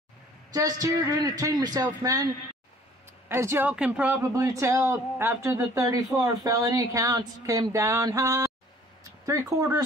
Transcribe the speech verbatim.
Just here to entertain myself, man. As y'all can probably tell, after the thirty-four felony counts came down, huh? Three quarters